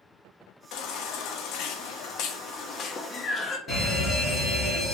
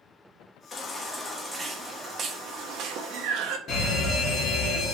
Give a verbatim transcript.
(no speech)